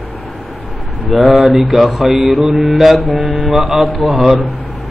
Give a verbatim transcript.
ذلك خير لكم وأطهر